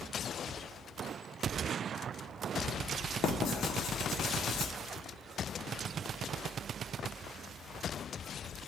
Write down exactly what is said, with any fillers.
(no speech)